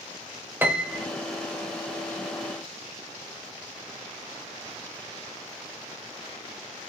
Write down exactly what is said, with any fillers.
(no speech)